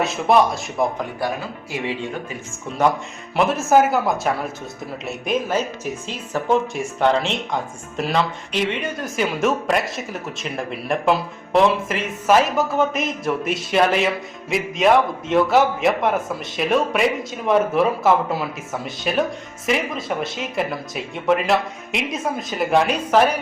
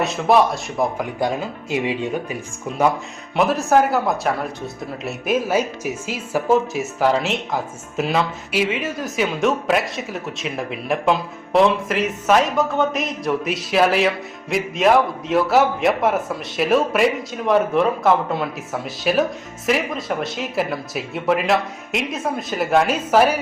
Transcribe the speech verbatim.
శుభ అశుభ ఫలితాలను ఈ వీడియోలో తెలుసుకుందాం. మొదటిసారిగా మా ఛానల్ చూస్తున్నట్లయితే లైక్ చేసి సపోర్ట్ చేస్తారని ఆశిస్తున్నాం. ఈ వీడియో చూసే ముందు ప్రేక్షకులకు చిన్న విన్నపం. ఓం శ్రీ సాయి భగవతి జ్యోతిష్యాలయం. విద్య, ఉద్యోగ, వ్యాపార సమస్యలు, ప్రేమించిన వారు దూరం కావటం వంటి సమస్యలు, స్త్రీ పురుష వశీకరణం చెయ్యబడిన ఇంటి సమస్యలు గాని, శారీరక